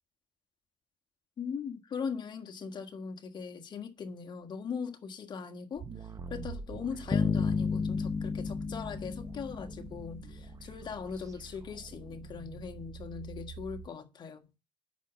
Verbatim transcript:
음 그런 여행도 진짜 좀 되게 재밌겠네요. 너무 도시도 아니고 그렇다고 너무 자연도 아니고 좀 적 그렇게 적절하게 섞여 가지고 둘 다 어느 정도 즐길 수 있는 그런 여행 저는 되게 좋을 것 같아요.